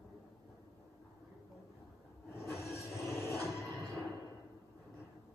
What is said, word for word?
(no speech)